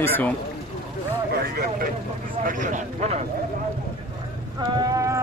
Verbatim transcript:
Isso.